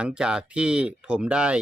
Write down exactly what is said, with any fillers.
หลังจากที่ผมได้